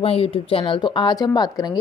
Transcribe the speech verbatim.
My YouTube channel. तो आज हम बात करेंगे